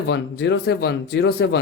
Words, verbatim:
one zero seven zero seven